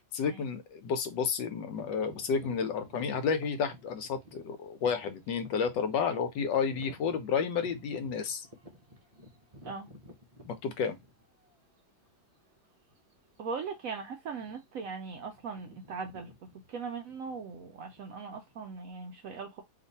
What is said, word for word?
سيبك تمام. من بص بص م- سيبك من الارقامين، هتلاقي فيه تحت انسات واحد اتنين تلاته اربعه اللي هو فيه اي بي فور برايمري دي ان اس. اه، مكتوب كام؟ بقول لك يعني حاسه ان النت يعني اصلا اتعدل، ففكنا منه، وعشان انا اصلا يعني مش فايقه له